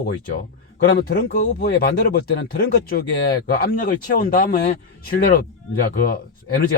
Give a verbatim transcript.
오고 있죠. 그러면 트렁크 우프에 반대로 볼 때는 트렁크 쪽에 그 압력을 채운 다음에 실내로 이제 그 에너지가